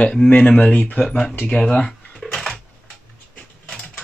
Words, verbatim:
minimally put back together.